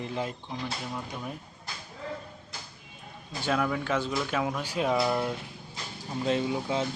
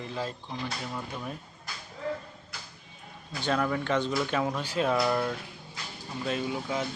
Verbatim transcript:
like কমেন্টের মাধ্যমে জানাবেন কাজগুলো কেমন হয়েছে, আর আমরা এগুলো কাজ